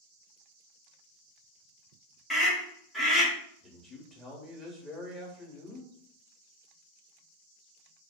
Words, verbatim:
Didn't you tell me this very afternoon?